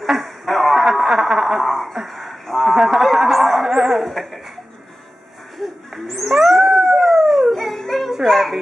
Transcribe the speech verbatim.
Sure.